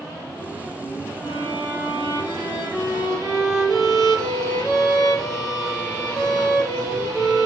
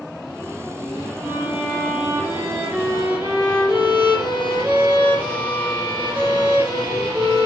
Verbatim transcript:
(no speech)